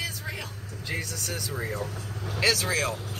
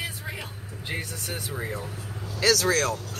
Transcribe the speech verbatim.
Israel. Jesus is real. Israel.